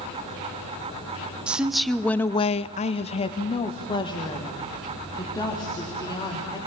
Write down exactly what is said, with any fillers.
Since you went away, I have had no pleasure in it. The dust is beyond